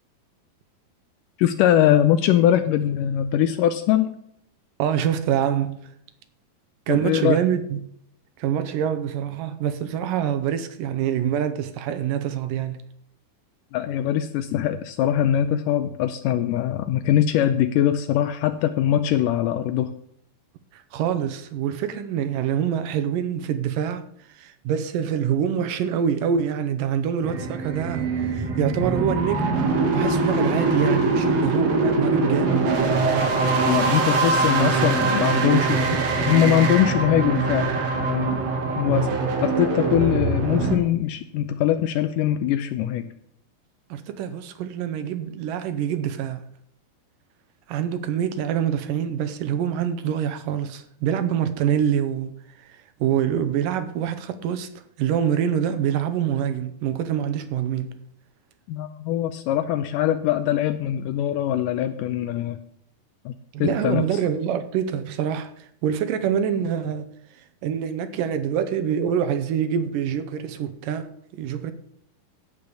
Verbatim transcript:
شفت ماتش امبارح بين باريس وارسنال. اه شفته يا عم. كان طب ايه ماتش رايك؟ جامد. كان ماتش جامد بصراحة، بس بصراحة باريس يعني إجمالا تستحق إنها تصعد يعني. لا، هي باريس تستحق الصراحه ان هي تصعد. ارسنال ما, ما كانتش قد كده الصراحه، حتى في الماتش اللي على ارضهم. خالص، والفكرة إن يعني هما حلوين في الدفاع، بس في الهجوم وحشين قوي قوي يعني. ده عندهم الواد ساكا ده يعتبر هو النجم، وبحسه لاعب عادي يعني، مش اللي هو لا مهاجم جامد. انت تحس ان اصلا ما عندهمش هم ما عندهمش مهاجم فعلا يعني. هو ارتيتا كل موسم مش انتقالات، مش عارف ليه ما بيجيبش مهاجم. أرتيتا بص، كل ما يجيب لاعب يجيب دفاع. عنده كمية لاعيبة مدافعين، بس الهجوم عنده ضايع خالص. بيلعب بمارتينيلي و... وبيلعب واحد خط وسط اللي هو مورينو ده بيلعبه مهاجم من كتر ما عندوش مهاجمين. هو الصراحه مش عارف بقى، ده لعيب من الاداره ولا لعيب من لا ارتيتا هو مدرب، نفسه. هو ارتيتا بصراحه. والفكره كمان ان ان هناك يعني دلوقتي بيقولوا عايزين يجيب جوكريس وبتاع جوكريس.